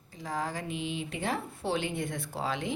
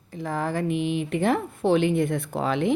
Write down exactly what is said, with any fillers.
ఇలాగ నీట్గా ఫోల్డింగ్ చేసేసుకోవాలి.